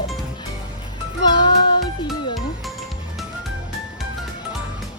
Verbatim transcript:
ว้าวสีเหลือง